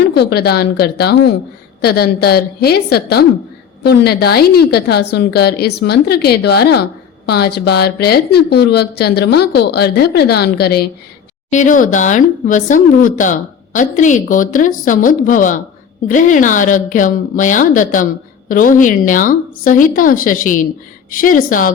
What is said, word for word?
को प्रदान करता हूँ। तदंतर हे सतम, पुण्यदायिनी कथा सुनकर इस मंत्र के द्वारा पांच बार प्रयत्न पूर्वक चंद्रमा को अर्घ्य प्रदान करें। शिरोदान वसंभूता अत्रि गोत्र समुद्भवा गृहणारघ्यम मया दत्तम रोहिण्या सहिता शशीन शिरसा